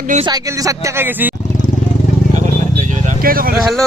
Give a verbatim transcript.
New cycle দিয়ে সাত টাকা গেছি। হ্যালো